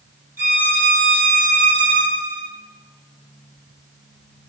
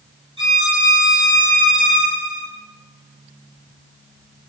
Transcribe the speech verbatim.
(no speech)